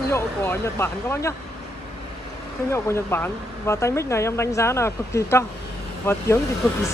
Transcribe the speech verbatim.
Thương hiệu của Nhật Bản các bác nhé. Thương hiệu của Nhật Bản. Và tay mic này em đánh giá là cực kỳ cao và tiếng thì cực kỳ